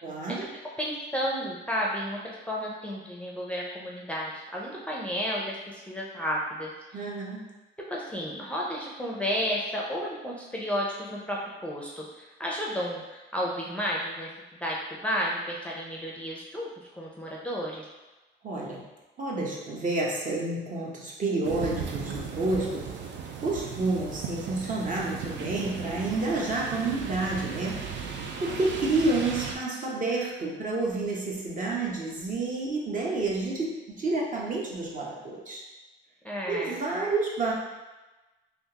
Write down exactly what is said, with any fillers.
E Tá. fico pensando, sabe, em outras formas simples de envolver a comunidade, além do painel e das pesquisas rápidas. Aham. Tipo assim, rodas de conversa ou encontros periódicos no próprio posto ajudam a ouvir mais as necessidades do bairro e pensar em melhorias juntos com os moradores? Olha, rodas de conversa e encontros periódicos no posto costumam sim funcionar muito bem para engajar a comunidade, né? Porque cria um espaço aberto para ouvir necessidades e ideias di- diretamente dos moradores. E É. vários